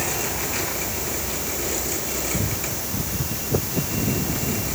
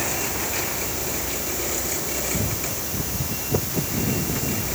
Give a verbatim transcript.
(no speech)